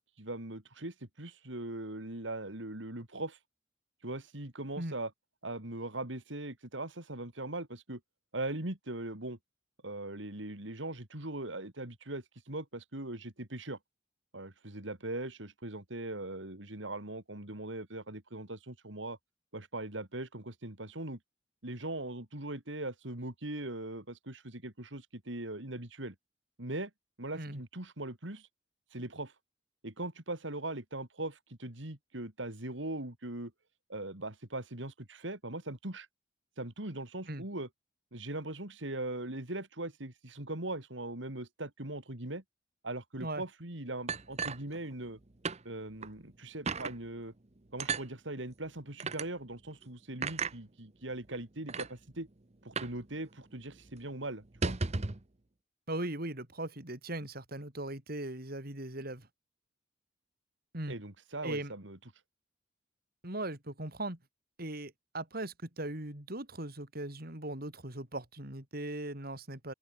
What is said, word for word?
qui va me toucher, c'est plus, heu, la le le le prof. Tu vois? S'il commence Mmh. à à me rabaisser et cetera, ça, ça va me faire mal parce que à la limite, heu, bon, heu, les les les gens, j'ai toujours, heu, été habitué à ce qu'ils se moquent parce que, heu, j'étais pêcheur. Voilà, je faisais de la pêche, je présentais, heu, généralement quand on me demandait de faire des présentations sur moi, bah, je parlais de la pêche comme quoi c'était une passion donc les gens ont toujours été à se moquer, heu, parce que je faisais quelque chose qui était, heu, inhabituel. Mais moi, là, ce qui Mmh. me touche, moi, le plus, c'est les profs et quand tu passes à l'oral et que tu as un prof qui te dit que tu as zéro ou que, heu, bah, c'est pas assez bien ce que tu fais, bah, moi, ça me touche. Ça me touche dans le sens Mmh. où, heu, j'ai l'impression que c'est, heu, les élèves, tu vois, c'est ils sont comme moi, ils sont au même stade que moi, entre guillemets, alors que le Ouais. prof, lui, il a un entre guillemets une, heu, tu sais, pas une, heu, comment je pourrais dire ça? Il a une place un peu supérieure dans le sens où c'est lui qui qui qui a les qualités, les capacités pour te noter, pour te dire si c'est bien ou mal, tu vois? Ah oui, oui, le prof, il détient une certaine autorité vis-à-vis des élèves. Mmh. Et donc ça, ouais, Et ça me touche. mouais, je peux comprendre et après, est-ce que tu as eu d'autres occasions bon, d'autres opportunités, non, ce n'est pas